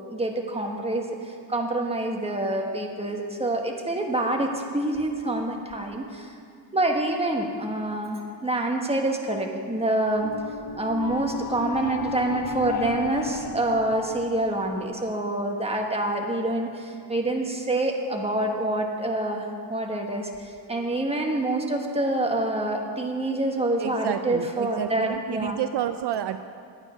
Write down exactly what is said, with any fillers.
get to compromise compromise the papers. So it's very bad experience on the time. But even uh, the answer is correct. The uh, most common entertainment for them is uh, serial only. So that uh, we don't we didn't say about what uh, what it is. And even most of the uh, teenagers also addicted Exactly, for exactly. that. Yeah. Teenagers also are